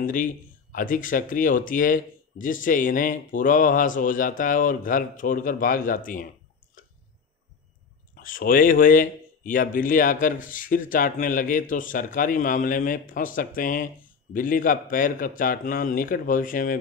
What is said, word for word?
इंद्री अधिक सक्रिय होती है, जिससे इन्हें पूर्वाभास हो जाता है और घर छोड़कर भाग जाती हैं। सोए हुए या बिल्ली आकर सिर चाटने लगे तो सरकारी मामले में फंस सकते हैं। बिल्ली का पैर का चाटना निकट भविष्य में